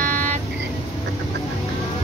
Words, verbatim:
(no speech)